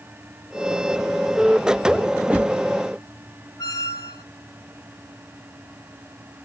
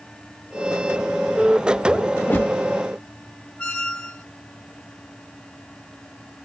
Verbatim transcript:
(no speech)